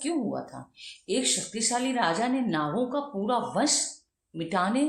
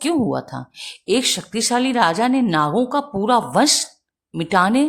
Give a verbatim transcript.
क्यों हुआ था? एक शक्तिशाली राजा ने नागों का पूरा वंश मिटाने